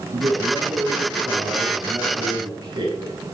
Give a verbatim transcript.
You get one little five and that's a little K.